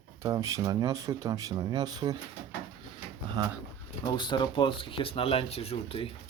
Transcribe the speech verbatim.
Tam się naniosły, tam się naniosły. Aha, no u staropolskich jest na lencie żółtej.